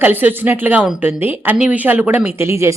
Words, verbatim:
కలిసి వచ్చినట్లుగా ఉంటుంది. అన్ని విషయాలు కూడా మీకు తెలియజేస్తాను.